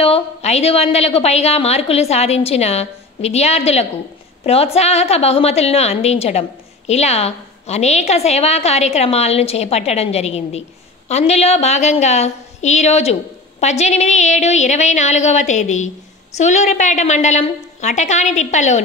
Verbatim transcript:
ఐదు వందలకు పైగా మార్కులు సాధించిన విద్యార్థులకు ప్రోత్సాహక బహుమతులను అందించడం, ఇలా అనేక సేవా కార్యక్రమాలను చేపట్టడం జరిగింది. అందులో భాగంగా ఈరోజు పద్దెనిమిది ఏడు ఇరవై నాలుగవ తేదీ సూలూరుపేట మండలం అటకాని తిప్పలో